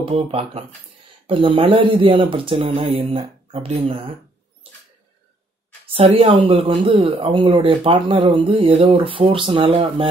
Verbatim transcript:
போய் பார்க்கலாம். இப்போ இந்த மன ரீதியான பிரச்சனைனா என்ன அப்படின்னா, சரியா அவங்களுக்கு வந்து அவங்களுடைய பார்ட்னரை வந்து ஏதோ ஒரு ஃபோர்ஸ்னால